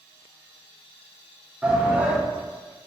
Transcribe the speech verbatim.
(no speech)